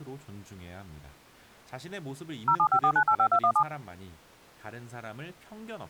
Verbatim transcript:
스스로 존중해야 합니다. 자신의 모습을 있는 그대로 받아들인 사람만이 다른 사람을 편견 없이